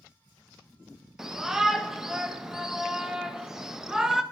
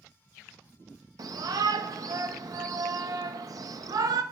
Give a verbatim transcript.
(no speech)